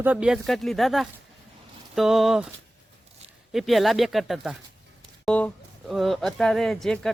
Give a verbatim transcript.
તો બે જ કટ લીધા હતા તો એ પહેલાં બે કટ હતા તો અત્યારે જે કટ